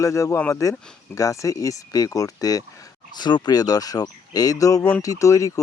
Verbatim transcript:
চলে যাব আমাদের গাছে স্প্রে করতে। সুপ্রিয় দর্শক, এই দ্রবণটি তৈরি